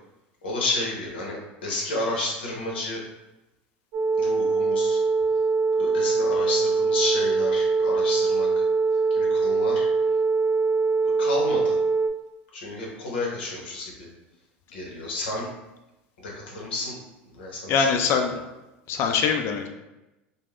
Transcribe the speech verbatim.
O da şey bir hani eski araştırmacı ruhumuz, eski araştırdığımız şeyler, araştırmak gibi konular kalmadı. Çünkü hep kolaya kaçıyormuşuz gibi geliyor. Sen de katılır mısın? Yani sen sen şey mi demek?